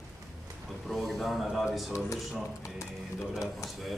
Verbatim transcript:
Od prvog dana radi se odlično i dobra atmosfera.